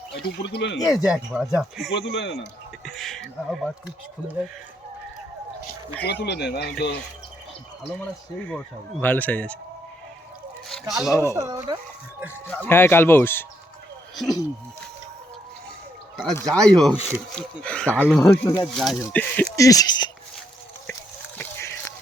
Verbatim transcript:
একটু উপরে তুলে নে এই দেখ বাজা উপরে তুলে নে না না বাকি খুলে যায় উপরে তুলে নে না তো ভালো মানে সেই বড় সাইজ ভালো সাইজ আছে কালবাউস হ্যাঁ কালবাউস আর যাই হোক কালবাউস না যাই হোক